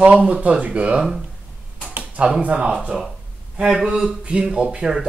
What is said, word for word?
처음부터 지금 자동사 나왔죠. have been appeared